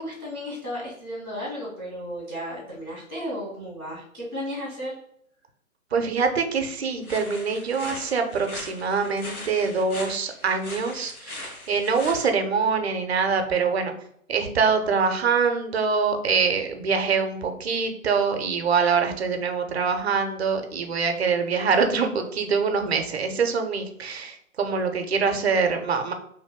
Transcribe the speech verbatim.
Pues también estaba estudiando algo, pero ¿ya terminaste o cómo vas? ¿Qué planeas hacer? Pues fíjate que sí, terminé yo hace aproximadamente dos años. Eh, no hubo ceremonia ni nada, pero bueno, he estado trabajando, eh, viajé un poquito, y igual ahora estoy de nuevo trabajando y voy a querer viajar otro poquito en unos meses. Esos son mis, como lo que quiero hacer,